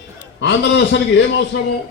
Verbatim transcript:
ఆంధ్ర రాష్ట్రానికి ఏం అవసరమో